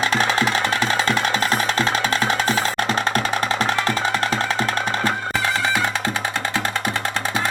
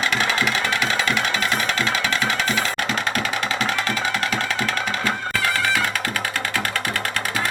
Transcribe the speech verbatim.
(no speech)